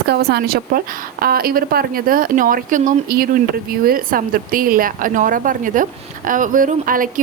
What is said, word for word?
അവസാനിച്ചപ്പോൾ ഇവർ പറഞ്ഞത് നോറയ്ക്കൊന്നും ഈ ഒരു ഇൻ്റർവ്യൂവിൽ സംതൃപ്തിയില്ല. നോറ പറഞ്ഞത് വെറും അലക്കി